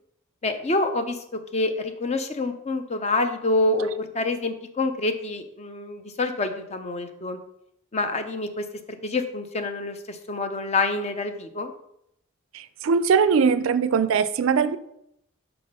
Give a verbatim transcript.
Beh, io ho visto che riconoscere un punto valido o portare esempi concreti, mhmm, di solito aiuta molto. Ma ah, dimmi, queste strategie funzionano allo stesso modo online e dal vivo? Funzionano in entrambi i contesti, ma dal